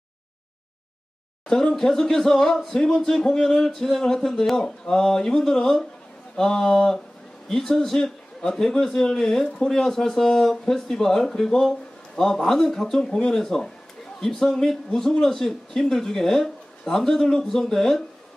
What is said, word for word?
자, 그럼 계속해서 세 번째 공연을 진행을 할 텐데요. 아, 이분들은 아, 이천십 아, 대구에서 열린 코리아 살사 페스티벌 그리고 아, 많은 각종 공연에서 입상 및 우승을 하신 팀들 중에 남자들로 구성된